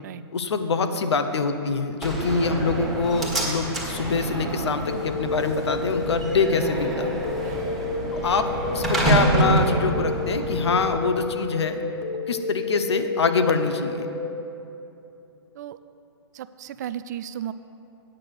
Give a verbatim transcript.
Right. उस वक़्त बहुत सी बातें होती हैं जो कि हम लोगों को लोग सुबह से लेके शाम तक के अपने बारे में बताते हैं, उनका डे कैसे बीता। तो आप इस पर क्या अपना चीज़ों को रखते हैं कि हाँ, वो जो चीज़ है, वो किस तरीके से आगे बढ़नी चाहिए? तो सबसे पहली चीज़ तो